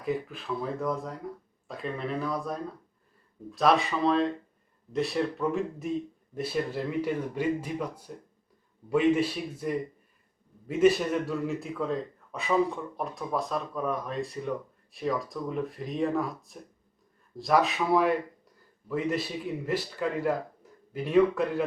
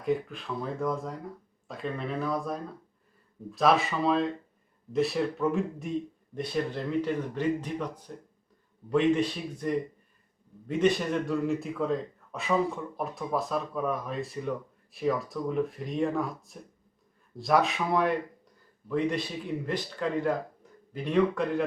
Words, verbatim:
তাকে একটু সময় দেওয়া যায় না? তাকে মেনে নেওয়া যায় না? যার সময়ে দেশের প্রবৃদ্ধি, দেশের রেমিটেন্স বৃদ্ধি পাচ্ছে, বৈদেশিক যে বিদেশে যে দুর্নীতি করে অসংখ্য অর্থ পাচার করা হয়েছিল সেই অর্থগুলো ফিরিয়ে আনা হচ্ছে, যার সময়ে বৈদেশিক ইনভেস্টকারীরা, বিনিয়োগকারীরা